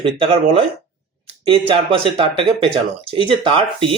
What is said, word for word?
বৃত্তাকার বলয় এর চারপাশে তারটাকে পেঁচানো আছে। এই যে তারটি